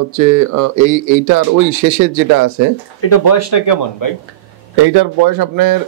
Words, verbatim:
হচ্ছে এই এইটার ওই শেষের যেটা আছে এটা বয়সটা কেমন ভাই? এইটার বয়স আপনার